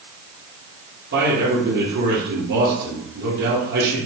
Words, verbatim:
If I had ever been a tourist in Boston, no doubt I should